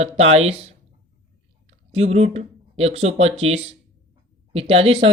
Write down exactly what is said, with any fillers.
सत्ताईस, cube root एक सौ पच्चीस इत्यादि